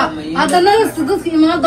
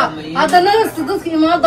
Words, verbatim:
هذا لا يستطيع